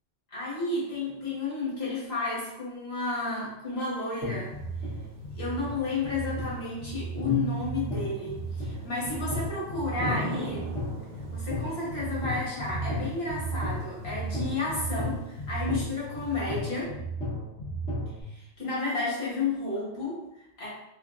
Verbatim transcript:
Aí tem, tem um que ele faz com uma, com uma loira. Eu não lembro exatamente o nome dele. Mas se você procurar aí, você com certeza vai achar. É bem engraçado. É de ação, aí mistura comédia, que na verdade teve um roubo.